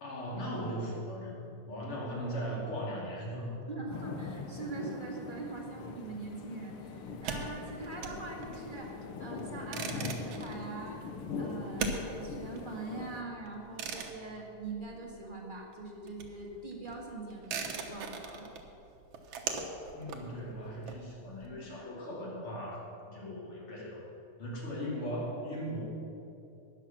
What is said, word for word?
哦，那我就符合了，哦，那我还能再来逛两年。是的，是的，是的，好羡慕你们年轻人。呃，其他的话就是，呃，像安徽食材啊，呃，全门呀，然后这些你应该都喜欢吧？就是这些地标性建筑，是吧？嗯，对，我还是挺喜欢的，因为小时候课本的话就有这个，那除了英国英国